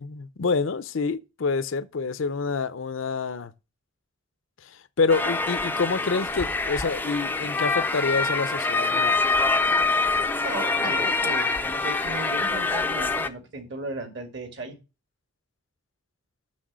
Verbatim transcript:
Bueno, sí, puede ser, puede ser una, una... Pero, ¿y, y y cómo crees que, o sea, y en qué afectaría eso a la sociedad? Eh, como que, como que gente que sea intolerante al té de chai.